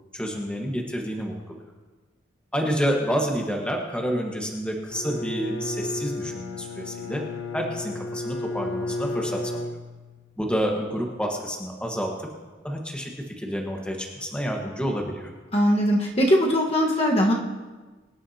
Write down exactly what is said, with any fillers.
çözümlerini getirdiğini vurguluyor. Ayrıca bazı liderler karar öncesinde kısa bir sessiz düşünme süresiyle herkesin kafasını toparlamasına fırsat sağlıyor. Bu da grup baskısını azaltıp daha çeşitli fikirlerin ortaya çıkmasına yardımcı olabiliyor. Anladım. Peki bu toplantılar daha